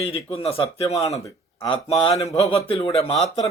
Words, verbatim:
ഇരിക്കുന്ന സത്യമാണത്. ആത്മാനുഭവത്തിലൂടെ മാത്രം